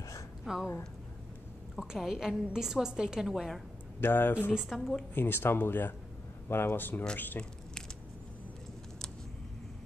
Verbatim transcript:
Oh, okay. And this was taken where? The in Istanbul? In Istanbul, yeah. When I was in university.